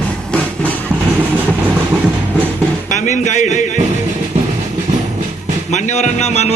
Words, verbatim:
ग्रामीण गाईड मान्यवरांना मान